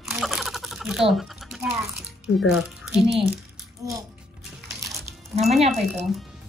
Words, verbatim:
Itu. Ya. Itu. Ini. Ini. Namanya apa itu?